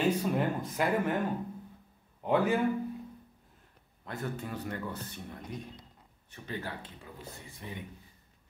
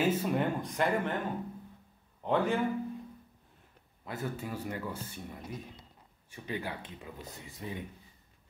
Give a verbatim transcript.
É isso mesmo, sério mesmo. Olha, mas eu tenho uns negocinhos ali. Deixa eu pegar aqui pra vocês verem.